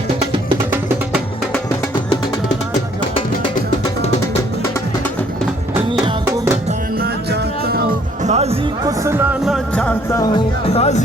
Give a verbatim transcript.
दुनिया को मिटाना चाहता हूँ, काजी को सुनाना चाहता हूँ, काजी